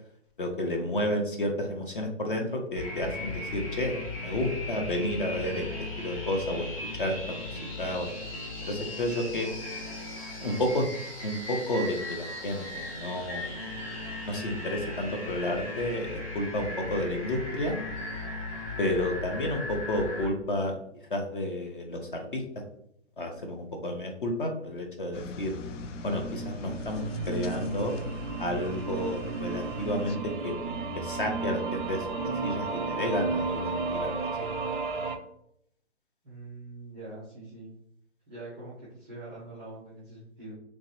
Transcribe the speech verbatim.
pero que le mueven ciertas emociones por dentro que te hacen decir, che, me gusta venir a ver este estilo de cosas o escuchar esta música. o- Entonces creo yo que un poco, un poco de que la gente no, no se interese tanto por el arte es culpa un poco de la industria, pero también un poco culpa quizás de los artistas. Hacemos un poco de media culpa por el hecho de decir, bueno, quizás no estamos creando algo relativamente que, que saque a la gente de sus casillas y le dé ganas de ir a, ir al concierto. Mm, ya, sí, sí. Ya como que te estoy agarrando la onda en ese sentido.